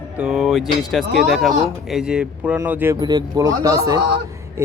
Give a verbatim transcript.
তো ওই জিনিসটা আজকে দেখাবো। এই যে পুরানো যে ব্রেক ব্লকটা আছে